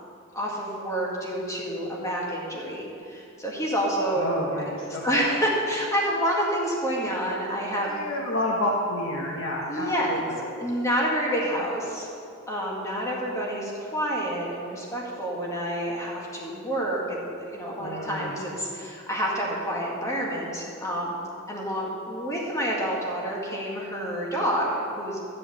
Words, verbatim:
off of work due to a back injury. So he's also Oh, right. Okay. I have a lot of things going on. I have You have a lot of balls in the air. Yeah, absolutely. Yes, not a very big house. Um, not everybody's quiet and respectful when I have to work, and you know, a lot of times it's I have to have a quiet environment. Um, and along with my adult daughter came her dog, who's